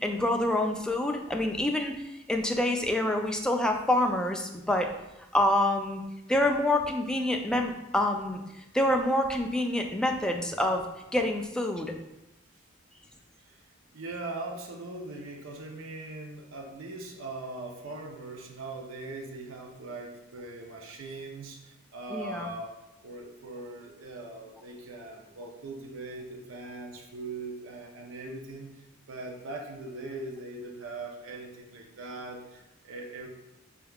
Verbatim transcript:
and grow their own food. I mean, even in today's era, we still have farmers, but um, there are more convenient mem um, there are more convenient methods of getting food. Yeah, absolutely. Because I mean, at least uh, farmers nowadays they have like the machines Yeah. uh, for for uh, they can well cultivate, advance fruit and, and everything. But back in the days, they didn't have anything like that. E-